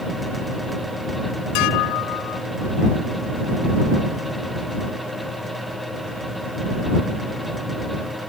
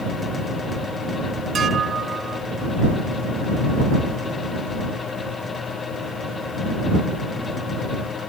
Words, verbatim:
(no speech)